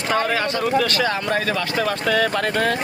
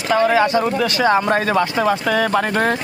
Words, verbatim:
টাওয়ারে আসার উদ্দেশ্যে আমরা এই যে বাসতে বাসতে পানিতে